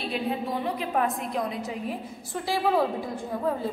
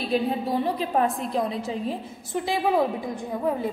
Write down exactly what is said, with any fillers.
ligand है, दोनों के पास ही क्या होने चाहिए, सुटेबल ऑर्बिटल जो है वो अवेलेबल